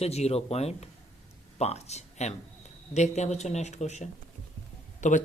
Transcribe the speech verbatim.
तो zero point पाँच M. देखते हैं बच्चों नेक्स्ट क्वेश्चन। तो